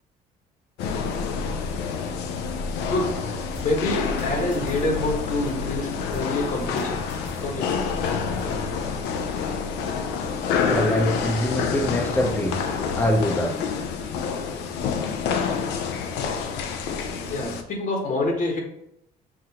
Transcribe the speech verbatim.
Maybe add a leader mode to this only competition. Okay. Like implementing next update, I'll do that. Yeah. Speaking of monetization,